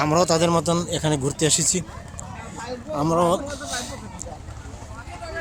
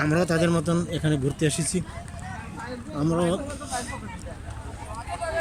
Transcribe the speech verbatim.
আমরাও তাদের মতন এখানে ঘুরতে এসেছি। আমরাও